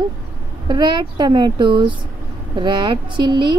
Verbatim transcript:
red tomatoes, red chili,